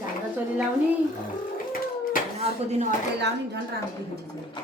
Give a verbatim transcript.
चोली लाउने अर्को दिन अर्कै लाउने झन् राम्रो